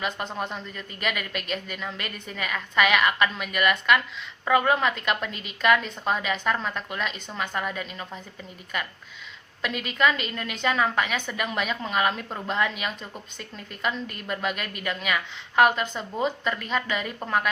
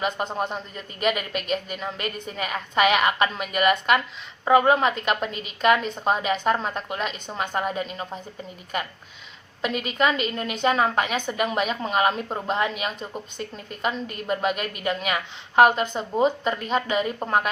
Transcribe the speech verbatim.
belas nol nol tujuh tiga dari P G S D enam B. Di sini saya akan menjelaskan problematika pendidikan di sekolah dasar, mata kuliah, isu, masalah, dan inovasi pendidikan. Pendidikan di Indonesia nampaknya sedang banyak mengalami perubahan yang cukup signifikan di berbagai bidangnya. Hal tersebut terlihat dari pemakaian